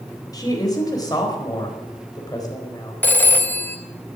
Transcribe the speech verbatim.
She isn't a sophomore, the president announced.